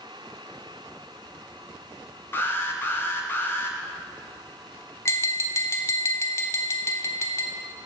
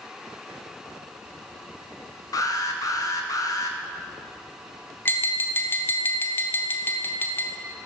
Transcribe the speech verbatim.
(no speech)